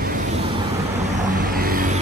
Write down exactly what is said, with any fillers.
(no speech)